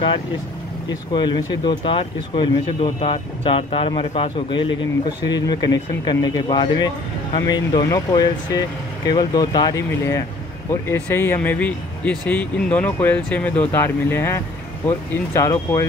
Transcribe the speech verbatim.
Car इस इस कोयल में से दो तार, इस कोयल में से दो तार, चार तार हमारे पास हो गए। लेकिन इनको सीरीज में कनेक्शन करने के बाद में हमें इन दोनों कोयल से केवल दो तार ही मिले हैं। और ऐसे ही हमें भी ऐसे ही इन दोनों कोयल से हमें दो तार मिले हैं और इन चारों कोयल